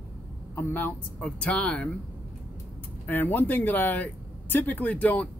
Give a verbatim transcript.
amount of time. And one thing that I typically don't